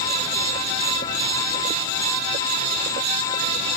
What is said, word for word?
(no speech)